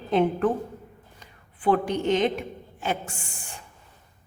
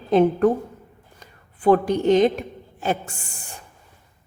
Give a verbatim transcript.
into forty-eight x.